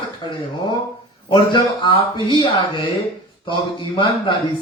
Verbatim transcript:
खड़े हो और जब आप ही आ गए तो अब ईमानदारी